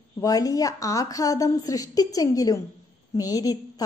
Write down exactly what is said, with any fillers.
വലിയ ആഘാതം സൃഷ്ടിച്ചെങ്കിലും മേരി